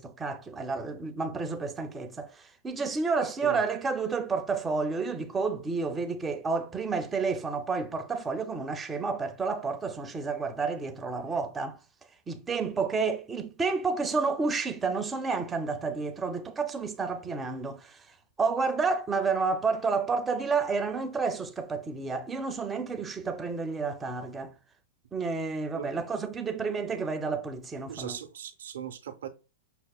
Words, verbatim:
Sto cacchio, mi hanno preso per stanchezza. Dice, signora, signora, Sì. le è caduto il portafoglio. Io dico, oddio, vedi che ho prima il telefono, poi il portafoglio, come una scema, ho aperto la porta e sono scesa a guardare dietro la ruota. Il tempo che, il tempo che sono uscita, non sono neanche andata dietro, ho detto, cazzo, mi sta rapinando. Ho guardato, ma avevano aperto la porta di là, erano in tre, sono scappati via. Io non sono neanche riuscita a prendergli la targa. Eh, vabbè, la cosa più deprimente è che vai dalla polizia, non Scusa, fanno. so- so- sono scappati,